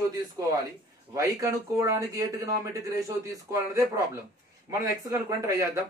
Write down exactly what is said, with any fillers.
తీసుకోవాలి, y కనుక్కోవడానికి ఏ trigonometric ratio తీసుకోవాలనేదే problem. మనం x కనుక్కోవడానికి ట్రై చేద్దాం.